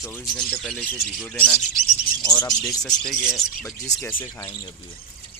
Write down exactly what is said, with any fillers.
चौबीस घंटे पहले इसे भिगो देना है। और आप देख सकते हैं कि बज्जिस कैसे खाएंगे अभी।